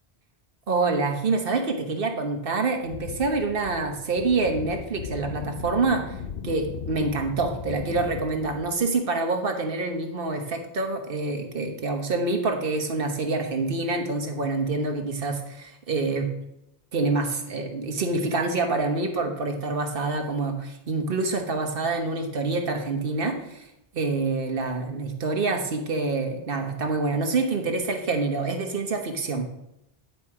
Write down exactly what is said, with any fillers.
Hola, Jimé, ¿sabés que te quería contar? Empecé a ver una serie en Netflix, en la plataforma, que me encantó, te la quiero recomendar. No sé si para vos va a tener el mismo efecto eh, que, que causó en mí, porque es una serie argentina, entonces, bueno, entiendo que quizás eh, tiene más eh, significancia para mí por, por estar basada, como incluso está basada en una historieta argentina. eh, la, la historia, así que nada, está muy buena. No sé si te interesa el género, es de ciencia ficción.